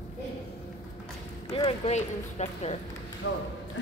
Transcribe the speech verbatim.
You're a great instructor. No.